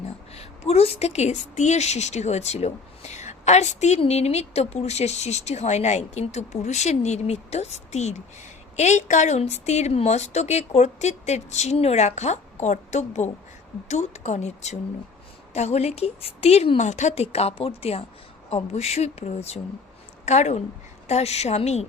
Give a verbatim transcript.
না, পুরুষ থেকে স্ত্রীর সৃষ্টি হয়েছিল। আর স্ত্রীর নির্মিত্ত পুরুষের সৃষ্টি হয় নাই, কিন্তু পুরুষের নির্মিত্ত স্ত্রীর। এই কারণ স্ত্রীর মস্তকে কর্তৃত্বের চিহ্ন রাখা কর্তব্য দূতগণের জন্য। তাহলে কি স্ত্রীর মাথাতে কাপড় দেওয়া অবশ্যই প্রয়োজন, কারণ তার স্বামী